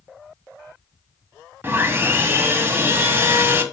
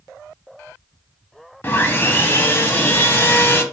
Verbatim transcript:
(no speech)